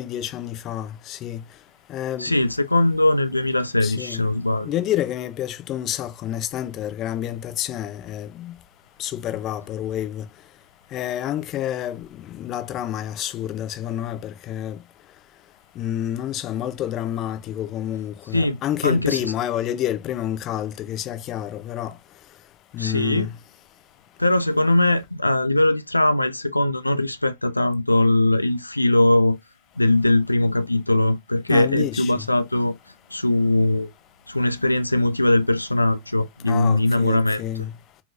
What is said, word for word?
Dieci anni fa, sì. Eh, Sì, il secondo nel duemilasedici, se sì. non sbaglio. Devo dire che mi è piaciuto un sacco, onestamente, perché l'ambientazione è super vaporwave. E anche la trama è assurda, secondo me, perché mm, non so, è molto drammatico comunque. Sì, Anche il anche se... primo, eh, voglio dire, il primo è un cult, che sia chiaro, però mm, Sì, però secondo me a livello di trama il secondo non rispetta tanto il, il filo del, del primo capitolo, ah, perché è più dici? basato su, su un'esperienza emotiva del personaggio, Ah, di ok, ok. innamoramento.